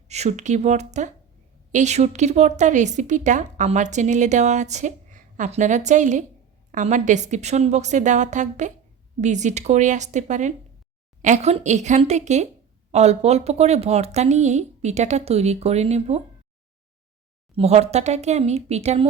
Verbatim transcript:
শুটকি ভর্তা। এই শুটকির ভর্তার রেসিপিটা আমার চ্যানেলে দেওয়া আছে, আপনারা চাইলে আমার ডেসক্রিপশন বক্সে দেওয়া থাকবে, ভিজিট করে আসতে পারেন। এখন এখান থেকে অল্প অল্প করে ভর্তা নিয়েই পিঠাটা তৈরি করে নেব। ভর্তাটাকে আমি পিঠার